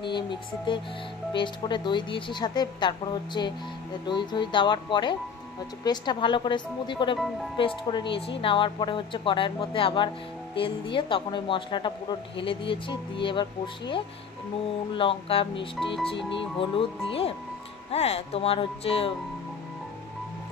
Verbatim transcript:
দিয়ে মিক্সিতে পেস্ট করে দই দিয়েছি সাথে। তারপর হচ্ছে দই দই দেওয়ার পরে হচ্ছে পেস্টটা ভালো করে স্মুদি করে পেস্ট করে নিয়েছি। নেওয়ার পরে হচ্ছে কড়াইয়ের মধ্যে আবার তেল দিয়ে তখন ওই মশলাটা পুরো ঢেলে দিয়েছি। দিয়ে এবার কষিয়ে নুন, লঙ্কা, মিষ্টি, চিনি, হলুদ দিয়ে হ্যাঁ তোমার হচ্ছে